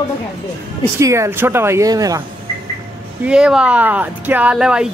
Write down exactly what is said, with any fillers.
इसकी गैल छोटा भाई है मेरा। ये बात क्या हाल है भाई।